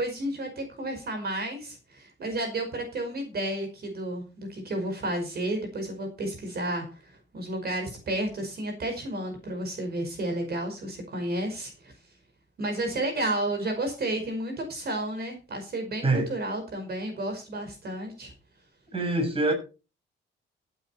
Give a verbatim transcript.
Depois a gente vai ter que conversar mais, mas já deu para ter uma ideia aqui do, do que, que eu vou fazer. Depois eu vou pesquisar uns lugares perto, assim, até te mando para você ver se é legal, se você conhece. Mas vai ser legal, já gostei, tem muita opção, né? Passeio bem É, cultural também, gosto bastante. isso, é